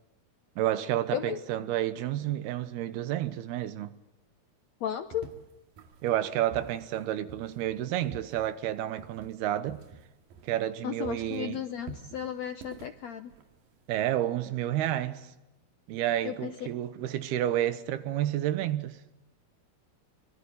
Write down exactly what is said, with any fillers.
Eu acho que ela tá Eu pensei, pensando aí de uns, mi- é uns mil e duzentos mesmo. quanto? Eu acho que ela tá pensando ali pelos mil e duzentos se ela quer dar uma economizada, que era de Nossa, eu mil acho que mil e e... duzentos ela vai achar até caro. É, ou uns mil reais. E aí Eu o que pensei, o- você tira o extra com esses eventos.